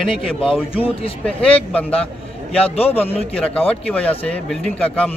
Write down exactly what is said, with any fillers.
देने के बावजूद इस पे एक बंदा या दो बंदों की रुकावट की वजह से बिल्डिंग का काम